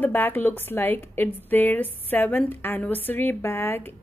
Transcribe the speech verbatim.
The bag looks like it's their seventh anniversary bag.